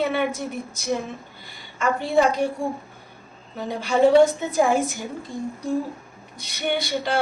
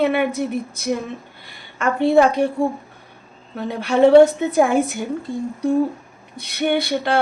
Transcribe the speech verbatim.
energy দিচ্ছেন, আপনি তাকে খুব মানে ভালোবাসতে চাইছেন, কিন্তু সে সেটা